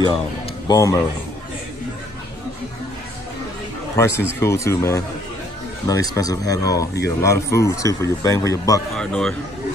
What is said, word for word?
Um, bone marrow. Pricing's cool too, man. Not expensive at all. You get a lot of food too for your bang for your buck. All right, Nori.